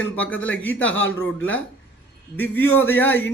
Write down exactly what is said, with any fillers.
பக்கத்தில் கீதா ஹால் ரோட்டில் திவ்யோதயா